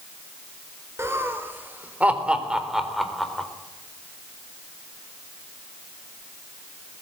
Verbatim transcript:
(no speech)